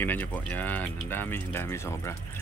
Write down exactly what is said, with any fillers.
Tingnan nyo po, yan, ang dami, ang dami sobra.